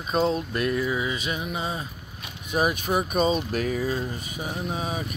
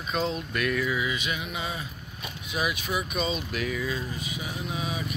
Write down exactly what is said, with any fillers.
Cold beers and uh, search for cold beers and uh,